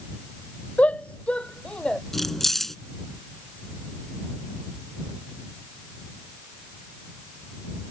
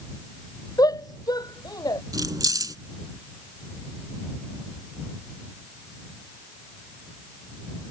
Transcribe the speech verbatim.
(no speech)